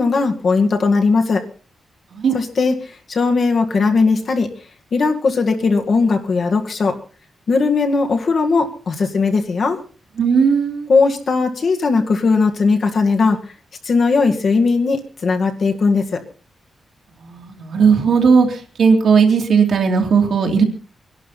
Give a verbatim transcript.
のがポイントとなります。はい。そして照明を暗めにしたり、リラックスできる音楽や読書、ぬるめのお風呂もおすすめですよ。うーん。こうした小さな工夫の積み重ねが質の良い睡眠につながっていくんです。あーなるほど。健康を維持するための方法いる